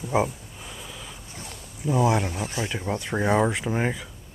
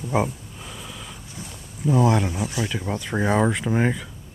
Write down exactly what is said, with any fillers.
About, no, I don't know, it probably took about three hours to make.